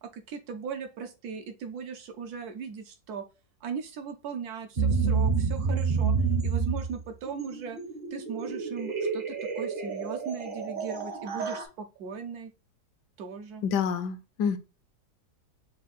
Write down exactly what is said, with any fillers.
а какие-то более простые, и ты будешь уже видеть, что они все выполняют, все в срок, все хорошо, и, возможно, потом уже ты сможешь им что-то такое серьезное делегировать и будешь спокойной тоже. Да. М.